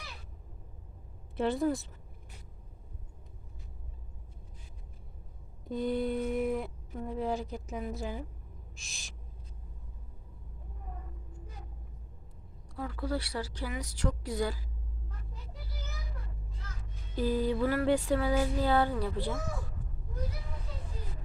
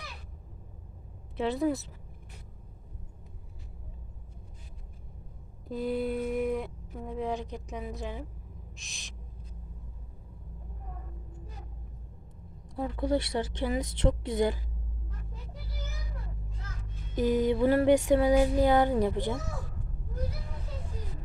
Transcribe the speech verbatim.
Gördünüz mü? Ee, bunu bir hareketlendirelim. Şşş. Arkadaşlar kendisi çok güzel. Ee, bunun beslemelerini yarın yapacağım.